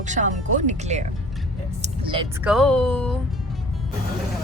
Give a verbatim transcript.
शाम को निकले। Let's go.